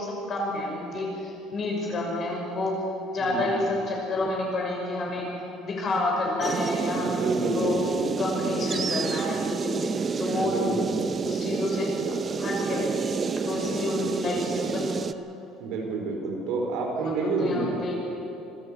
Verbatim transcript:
सब कम है, उनकी नीड्स कम है, उनको ज़्यादा ये सब चक्करों में नहीं पड़े कि हमें दिखावा करना है या किसी को कॉम्पिटिशन करना है, तो वो उस चीज़ों से हट के रहती है, तो इसलिए उनकी लाइफ सिंपल। बिल्कुल, बिल्कुल। तो आपका हम ये लोग तो यहाँ पे